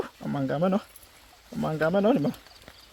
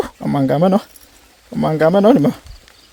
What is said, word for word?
Pamangga mana? Pamangga mana ni mah?